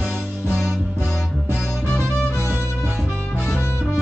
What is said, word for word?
(no speech)